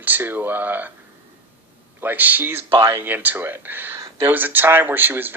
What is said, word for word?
to, uh, like, she's buying into it. There was a time where she was